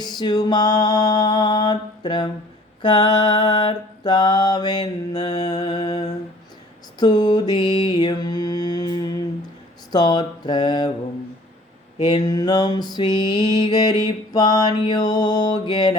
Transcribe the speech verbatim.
യേശുമാത്രം കർത്താവെന്ന് സ്തുതിയും സ്തോത്രവും എന്നും സ്വീകരിപ്പാൻ യോഗ്യന